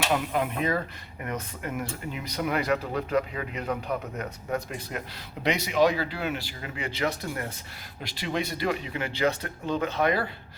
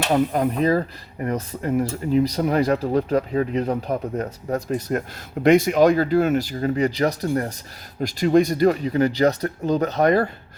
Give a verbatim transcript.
on, on here, and, it'll, and, and you sometimes have to lift it up here to get it on top of this. That's basically it. But basically all you're doing is you're going to be adjusting this. There's two ways to do it. You can adjust it a little bit higher,